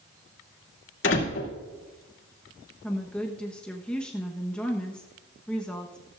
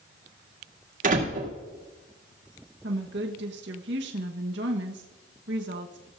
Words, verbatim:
From a good distribution of enjoyments results